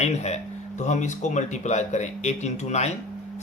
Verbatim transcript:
nine है तो हम इसको मल्टीप्लाई करें, एट इंटू नाइन